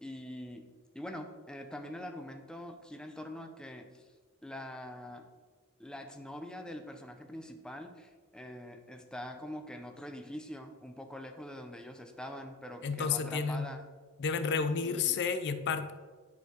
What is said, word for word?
Y, y bueno, eh, también el argumento gira en torno a que la, la exnovia del personaje principal eh, está como que en otro edificio, un poco lejos de donde ellos estaban, pero quedó Entonces tienen, atrapada. deben reunirse y es parte.